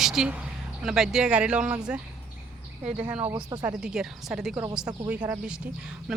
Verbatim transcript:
বৃষ্টি মানে বাধ্য হয়ে গাড়ি লওয়া লাগছে। এই দেখেন অবস্থা চারিদিকের চারিদিকের অবস্থা খুবই খারাপ, বৃষ্টি মানে